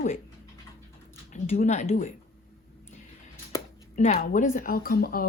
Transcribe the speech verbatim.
do it. Do not do it. Now, what is the outcome of